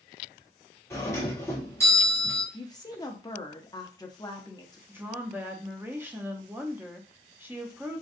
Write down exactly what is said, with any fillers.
You've seen a bird, after flapping its, drawn by admiration and wonder, she approaches